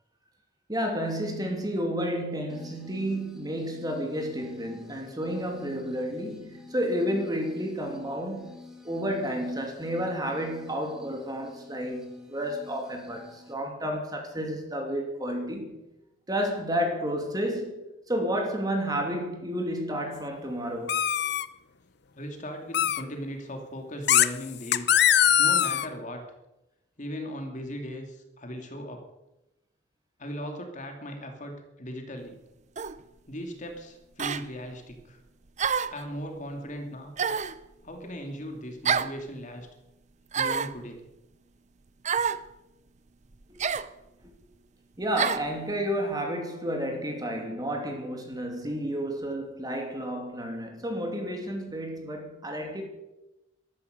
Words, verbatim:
Yeah, consistency over intensity makes the biggest difference, and showing up regularly, so even briefly compound over time. Sustainable habit outperforms like burst of efforts. Long-term success is the build quality. Trust that process. So, what's one habit you will start from tomorrow? I will start with twenty minutes of focused learning daily. No matter what, even on busy days, I will show up. I will also track my effort digitally. These steps feel realistic. I am more confident now. How can I ensure this motivation lasts beyond today? Yeah, anchor your habits to identify, not emotional. See yourself like log learner. So motivation fades, but identity